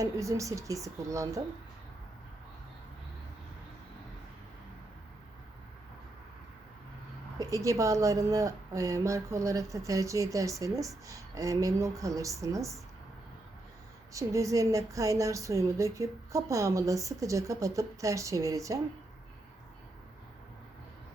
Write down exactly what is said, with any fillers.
Ben üzüm sirkesi kullandım. Ege bağlarını e, marka olarak da tercih ederseniz e, memnun kalırsınız. Şimdi üzerine kaynar suyumu döküp kapağımı da sıkıca kapatıp ters çevireceğim.